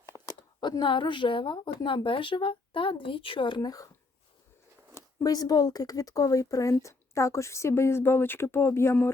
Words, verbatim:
Одна рожева, одна бежева та дві чорних. Бейсболки, квітковий принт. Також всі бейсболочки по об'єму